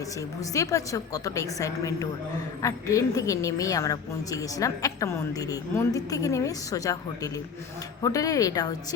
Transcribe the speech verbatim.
বুঝতেই পারছো কতটা এক্সাইটমেন্ট ওর। আর ট্রেন থেকে নেমেই আমরা পৌঁছে গেছিলাম একটা মন্দিরে, মন্দির থেকে নেমে সোজা হোটেলে। হোটেলের এটা হচ্ছে